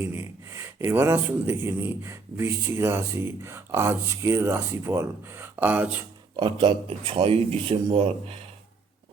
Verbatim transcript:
দিনে। এবার আসুন দেখে নিই বৃশ্চিক রাশি আজকের রাশিফল। আজ অর্থাৎ ছয়ই ডিসেম্বর